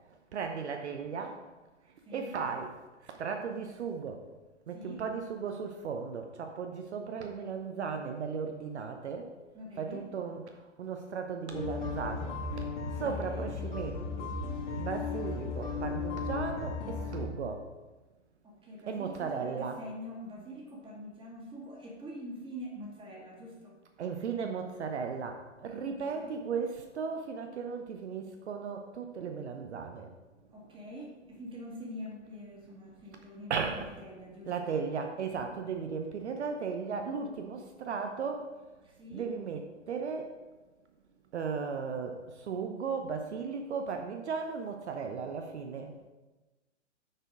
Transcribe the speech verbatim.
Prendi la teglia e fai strato di sugo, metti un po' di sugo sul fondo, ci appoggi sopra le melanzane belle ordinate, fai tutto un, uno strato di melanzane, sopra poi ci metti basilico, parmigiano e sugo, okay, e mozzarella. Basilico, parmigiano, sugo e poi infine mozzarella, giusto? E infine mozzarella. Ripeti questo fino a che non ti finiscono tutte le melanzane. Ok, e finché non si riempie, insomma, la teglia, la teglia, esatto, devi riempire la teglia. L'ultimo strato sì. Devi mettere Uh, sugo, basilico, parmigiano e mozzarella alla fine.